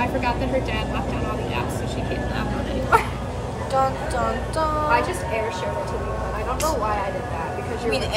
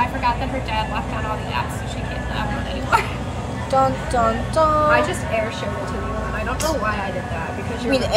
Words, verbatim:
I forgot that her dad left on all the apps, so she can't download anymore. Dun dun dun. I just air shared it to you, and I don't know why I did that because you're.